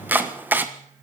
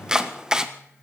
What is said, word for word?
(no speech)